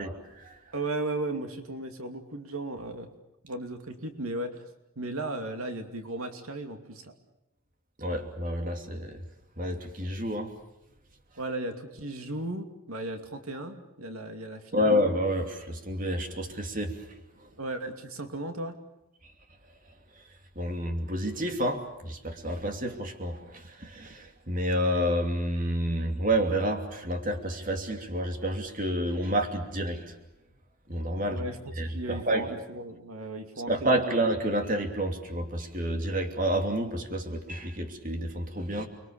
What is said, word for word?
Ah ouais, ouais, ouais, moi je suis tombé sur beaucoup de gens euh, pour des autres équipes, mais ouais. Mais là, euh, là, il y a des gros matchs qui arrivent en plus là. Ouais, bah ouais, là, c'est. Là, il y a tout qui se joue, hein. Voilà, il y a tout qui se joue. Bah, il y a le trente et un, il y a la, il y a la Ouais, finale. ouais, bah ouais, pff, laisse tomber, je suis trop stressé. Ouais, ouais, tu te sens comment toi? Bon, positif, hein. J'espère que ça va passer, franchement. Mais euh, ouais, on verra. Pff, L'Inter, pas si facile, tu vois. J'espère juste qu'on marque direct. Bon, normal. Ouais, je pense Et qu'il j'espère pas, faut, il faut, ouais, ouais, il faut j'espère pas que enchaîner. l'In- que l'Inter il plante, tu vois, parce que direct, avant nous, parce que là, ça va être compliqué, parce qu'ils défendent trop bien.